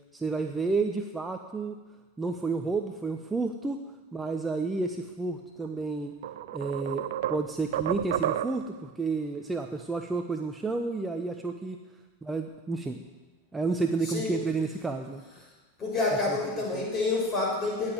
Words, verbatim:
Você vai ver e de fato não foi um roubo, foi um furto, mas aí esse furto também é, pode ser que nem tenha sido furto, porque, sei lá, a pessoa achou a coisa no chão e aí achou que, enfim, aí eu não sei também como Sim. que entra nesse caso, né? Porque acaba que também tem o fato da interpretação